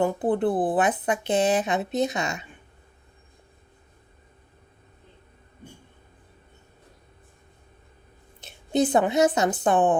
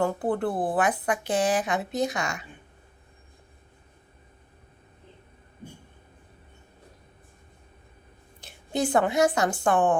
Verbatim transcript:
หลวงปู่ดูวัดสแกค่ะพี่พี่ค่ะปีสองห้าสามสอง